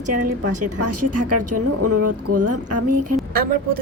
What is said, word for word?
চ্যানেলে পাশে পাশে থাকার জন্য অনুরোধ করলাম। আমি এখানে আমার